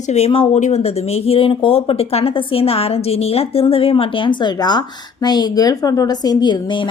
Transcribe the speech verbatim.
வேகமாக ஓடி வந்ததுமே ஹீரோயின் கோவப்பட்டு கண்ணத்தை சேர்ந்து ஆரஞ்சு நீலாம் திருந்தவே மாட்டேன்னு சொல்லிட்டா. நான் என் கேர்ள் ஃப்ரெண்டோட சேர்ந்து இருந்தேன்.